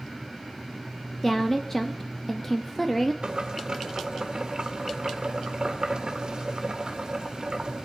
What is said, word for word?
Down it jumped and came fluttering